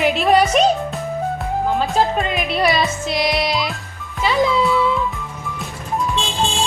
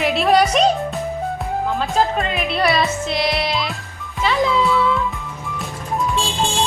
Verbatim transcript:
Ready হয়ে আসি। মামা চট করে রেডি হয়ে আসছে, চলো।